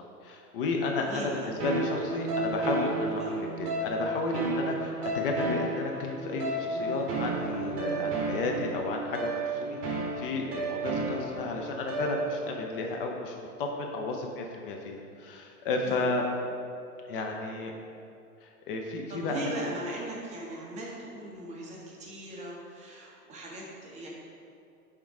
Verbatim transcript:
وأنا أنا بالنسبة لي شخصي أنا باحاول إن أنا هاقول لِك أنا باحاول إن أنا أتجنب إن أنا أتكلم في أي خصوصيات عن ال عن حياتي أو عن حاجة تخصني في مواضيع الذكاء الاصطناعي، علشان أنا فعلًا مش آمن ليها أو مش متطمن أو واثق مِيّة في المِيّة فيها. آآ ف يعني آآ في في طب بقى ليه بقى مع إنك يعني عمّال تقول مميزات كتيرة و وحاجات يعني